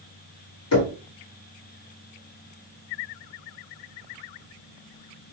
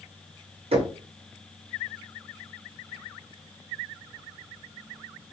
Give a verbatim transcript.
(no speech)